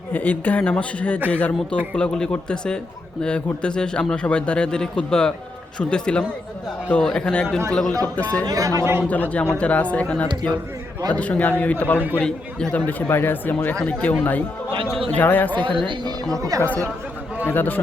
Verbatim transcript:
ঈদগাহের নামাজ শেষে যে যার মতো কোলাকুলি করতেছে, ঘুরতেছে। আমরা সবাই দাঁড়িয়ে দাঁড়িয়ে খুতবা শুনতেছিলাম। তো এখানে একজন কোলাকুলি করতেছে, তখন আমার মন চাইলো যে আমার যারা আছে এখানে আত্মীয়, তাদের সঙ্গে আমি ওইটা পালন করি। যেহেতু আমি দেশে বাইরে আছি, আমার এখানে কেউ নাই, যারাই আছে এখানে আমার খুব কাছের, তাদের সঙ্গে